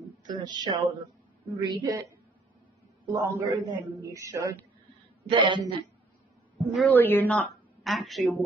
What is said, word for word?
the show, read it longer than you should, then really you're not actually